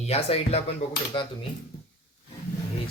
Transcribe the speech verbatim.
या साईडला पण बघू शकता तुम्ही,